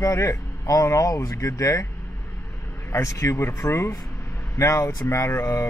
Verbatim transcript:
About it. All in all, it was a good day. Ice Cube would approve. Now it's a matter of